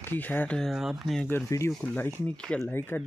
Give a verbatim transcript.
कि खैर आपने अगर वीडियो को लाइक नहीं किया लाइक कर